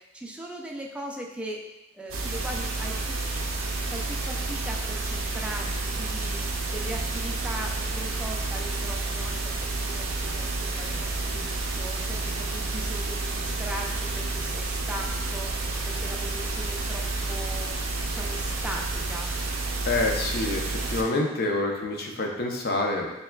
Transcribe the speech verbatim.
Ci sono delle cose che, eh, sulle quali hai più, fai più fatica a concentrarti, quindi delle attività, non so, stare troppo anche a perché c'è più bisogno di distrarti perché sei stanco, perché la posizione è troppo, diciamo, statica. Eh sì, effettivamente ora che mi ci fai pensare,